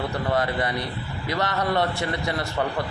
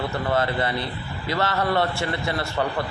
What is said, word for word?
అవుతున్న వారు కానీ వివాహంలో చిన్న చిన్న స్వల్ప